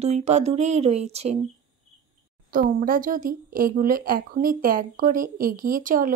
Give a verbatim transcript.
দুই পা দূরেই রয়েছেন। তোমরা যদি এগুলো এখনই ত্যাগ করে এগিয়ে চলো